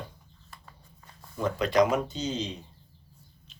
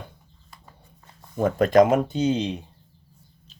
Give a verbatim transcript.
งวดประจำวันที่